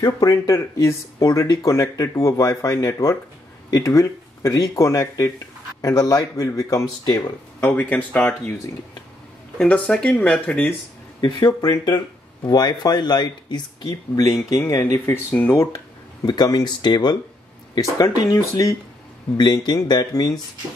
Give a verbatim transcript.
If your printer is already connected to a Wi-Fi network, it will reconnect it and the light will become stable. Now we can start using it. And the second method is, if your printer Wi-Fi light is keep blinking and if it's not becoming stable, it's continuously blinking, that means